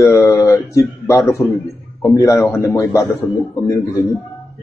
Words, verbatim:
ci barre de formule bi comme lii laa waxoon ne mooy barre de formule comme ni nga gisee nii